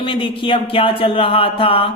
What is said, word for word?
में देखिए अब क्या चल रहा था,